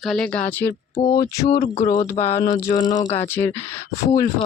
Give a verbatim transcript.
কালে গাছের প্রচুর গ্রোথ বাড়ানোর জন্য গাছের ফুল